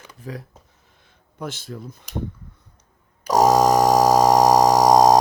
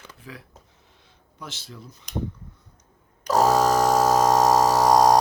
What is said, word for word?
ve başlayalım.